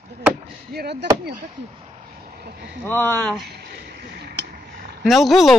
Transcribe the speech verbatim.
Ира, отдохни, отдохни. На голову.